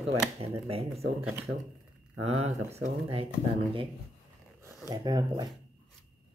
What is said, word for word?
các bạn. Thì mình bẻ xuống, gập xuống đó, gập xuống đây là đường dây đẹp đó các bạn.